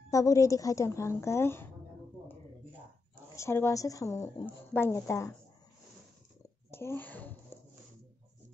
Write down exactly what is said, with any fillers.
Tabuk ready khaiton khangkai. Sargo asa thamu bangeta. Okay.